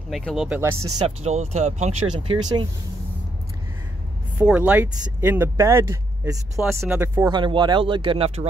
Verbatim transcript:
make it a little bit less susceptible to punctures and piercing. Four lights in the bed is plus another four hundred watt outlet, good enough to run